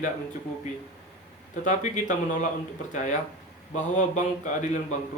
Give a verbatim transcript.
tidak mencukupi. Tetapi kita menolak untuk percaya bahwa bank keadilan bangkrut